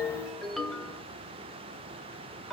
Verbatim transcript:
(no speech)